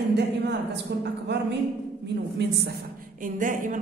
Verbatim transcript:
دائما الكتكون اكبر من من من صفر، ان دائما